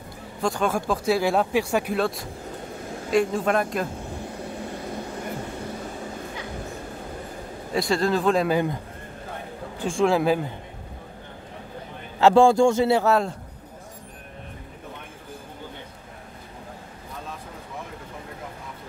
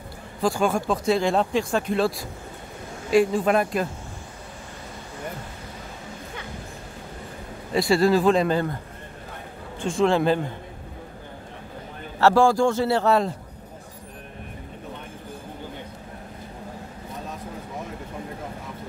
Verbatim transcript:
Votre reporter est là, perd sa culotte. Et nous voilà que... Et c'est de nouveau les mêmes. Toujours les mêmes. Abandon général.